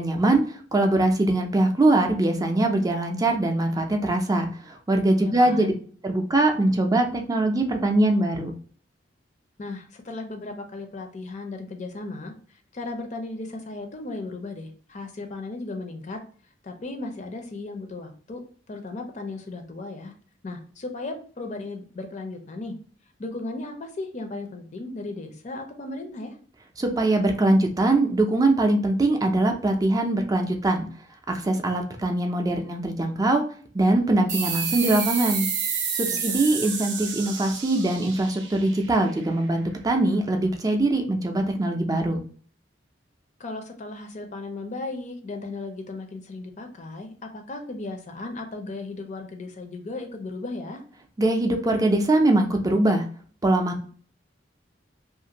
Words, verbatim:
nyaman, kolaborasi dengan pihak luar biasanya berjalan lancar dan manfaatnya terasa. Warga juga jadi terbuka mencoba teknologi pertanian baru. Nah, setelah beberapa kali pelatihan dan kerjasama, cara bertani di desa saya itu mulai berubah deh. Hasil panennya juga meningkat, tapi masih ada sih yang butuh waktu, terutama petani yang sudah tua ya. Nah, supaya perubahan ini berkelanjutan nih, dukungannya apa sih yang paling penting dari desa atau pemerintah ya? Supaya berkelanjutan, dukungan paling penting adalah pelatihan berkelanjutan, akses alat pertanian modern yang terjangkau, dan pendampingan langsung di lapangan. Subsidi, insentif inovasi, dan infrastruktur digital juga membantu petani lebih percaya diri mencoba teknologi baru. Kalau setelah hasil panen membaik dan teknologi itu makin sering dipakai, apakah kebiasaan atau gaya hidup warga desa juga ikut berubah ya? Gaya hidup warga desa memang ikut berubah. Pola